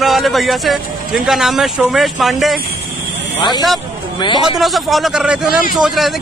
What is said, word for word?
वाले भैया से जिनका नाम है सोमेश पांडे, मतलब बहुत दिनों से फॉलो कर रहे थे उन्हें, हम सोच रहे थे